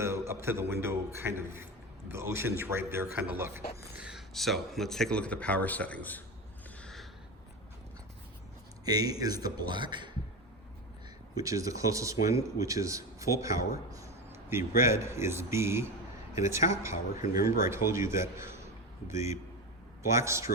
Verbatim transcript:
Uh, up to the window, kind of, the ocean's right there kind of look. So let's take a look at the power settings. A is the black, which is the closest one, which is full power. The red is B, and it's half power. And remember I told you that the black stroke